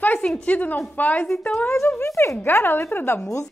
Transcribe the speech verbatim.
Faz sentido, não faz? Então eu resolvi pegar a letra da música